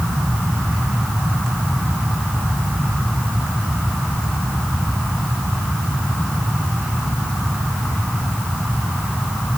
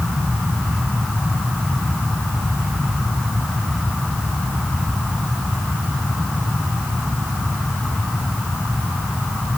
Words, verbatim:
(no speech)